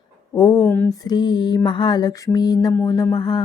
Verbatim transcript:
ओम श्री महालक्ष्मी नमो नमः.